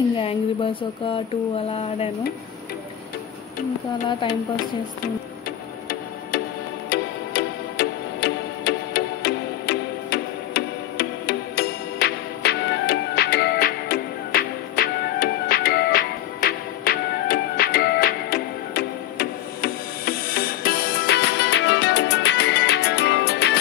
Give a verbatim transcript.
ఇంకా angry birds ఒక two అలా ఆడాను. ఇంకా అలా టైంపాస్ చేస్తుంది.